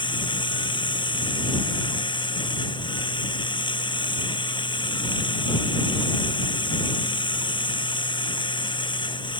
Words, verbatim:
(no speech)